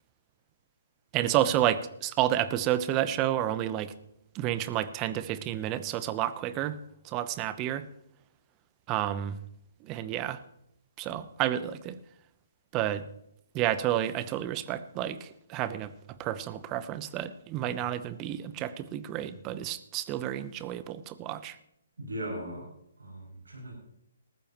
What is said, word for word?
And it's also like all the episodes for that show are only like range from like ten to fifteen minutes, so it's a lot quicker. It's a lot snappier. Um, and yeah, so I really liked it. But yeah, I totally I totally respect like having a, a personal preference that might not even be objectively great, but is still very enjoyable to watch. Ja, ähm, schöne